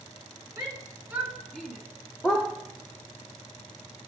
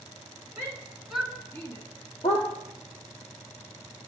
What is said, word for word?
(no speech)